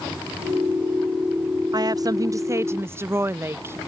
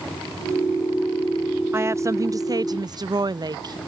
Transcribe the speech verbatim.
I have something to say to Mister Roylake.